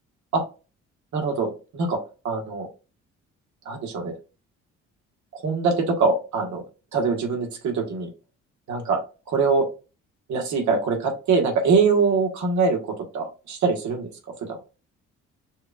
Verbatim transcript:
あ、なるほど。なんか、あの、なんでしょうね。献立とかを、あの、例えば自分で作る時に、なんか、これを安いからこれ買って、なんか栄養を考えることって、あ、したりするんですか？普段。